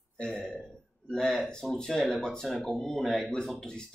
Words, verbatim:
eh, le soluzioni dell'equazione comune ai due sottosistemi